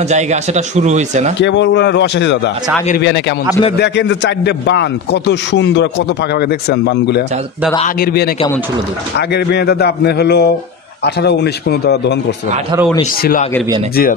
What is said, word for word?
জায়গা সেটা শুরু হয়েছে না, কেবল রস আছে দাদা। আচ্ছা, আগের বিয়ানে কেমন ছিল? আপনি দেখেন যে চারটে বান কত সুন্দর, কত ফাঁকা ফাঁকা দেখছেন বানগুলো। দাদা আগের বিয়ানে কেমন ছিল দুধ? আগের বিয়ানে দাদা আপনি হলো আঠারো উনিশ পর্যন্ত দহন করছে। আঠারো উনিশ ছিল আগের বিয়ানে। জি।